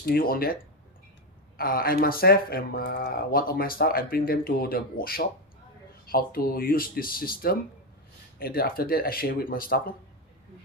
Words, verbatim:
new on that. Uh, I myself and uh, one of my staff, I bring them to the workshop how to use this system, and then after that I share with my staff.